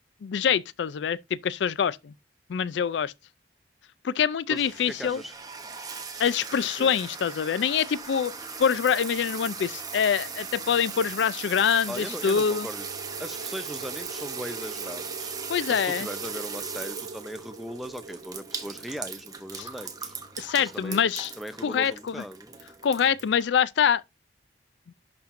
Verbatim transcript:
de jeito, estás a ver? Tipo, que as pessoas gostem. Pelo menos eu gosto. Porque é muito Posso difícil as expressões, estás a ver? Nem é tipo pôr os braços. Imagina no One Piece, é, até podem pôr os braços grandes, ah, isso tudo. Eu não concordo. As expressões dos animes são bem exageradas. Pois é. Se tu estiveres a ver uma série, tu também regulas, ok, estou a ver pessoas reais, não estou a ver bonecos. Certo, também, mas também correto, um correto, correto, mas lá está.